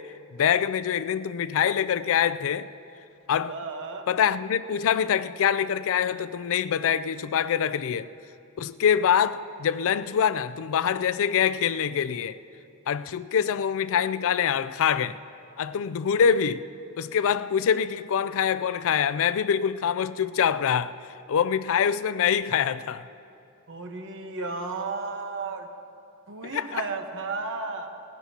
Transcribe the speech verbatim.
Bag में जो एक दिन तुम मिठाई लेकर के आए थे, और पता है हमने पूछा भी था कि क्या लेकर के आए हो, तो तुम नहीं बताया कि छुपा के रख लिए। उसके बाद जब लंच हुआ ना, तुम बाहर जैसे गए खेलने के लिए और चुपके से हम वो मिठाई निकाले और खा गए, और तुम ढूंढे भी, उसके बाद पूछे भी कि कौन खाया कौन खाया। मैं भी बिल्कुल खामोश चुपचाप रहा, वो मिठाई उसमें मैं ही खाया था। अरे यार, तू ही खाया था।